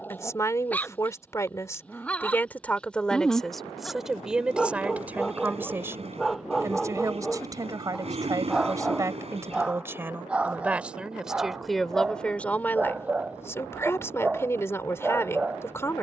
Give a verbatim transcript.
and smiling with forced brightness, began to talk of the Lennoxes with such a vehement desire to turn the conversation that Mister Hill was too tender-hearted to try to force it back into the old channel. I'm a bachelor and have steered clear of love affairs all my life, so perhaps my opinion is not worth having, though comrade